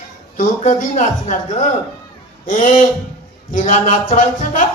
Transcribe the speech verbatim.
तू कधी नाचणार ग? ए हिला नाचवायचं का?